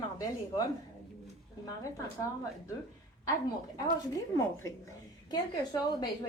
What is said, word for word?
belle les robes. Il m'en reste encore deux à vous montrer. Alors, je voulais vous montrer quelque chose. Ben, je vais